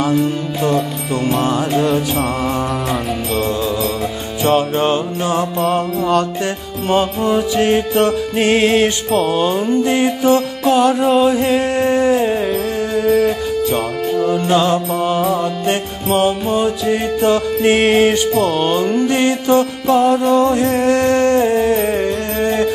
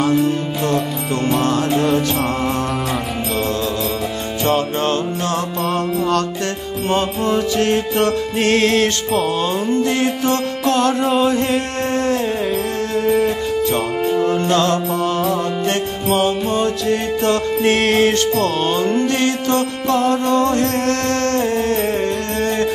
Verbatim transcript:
শান্ত তোমার ছন্দ, চরণ পাতে মহচিত নিস্পন্দিত করো হে, চরণ পাতে মমচিত নিস্পন্দিত করো হে।